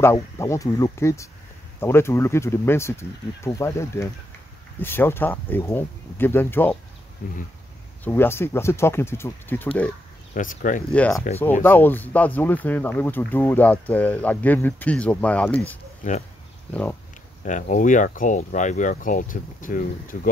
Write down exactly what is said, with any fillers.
that, that want to relocate, that wanted to relocate to the main city, we provided them a shelter, a home, we gave them job. Mm-hmm. So we are still we are still talking to, to, to today. That's great. Yeah. That's great. So yes. that was that's the only thing I'm able to do that uh, that gave me peace of mind, at least. Yeah. You know. Yeah. Well, we are called, right? We are called to to to go.